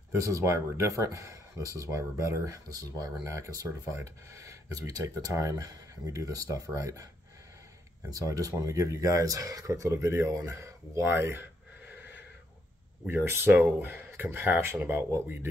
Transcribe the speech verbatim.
This is why we're different. This is why we're better. This is why we're NACA certified, is we take the time and we do this stuff right. And so I just wanted to give you guys a quick little video on why we are so compassionate about what we do.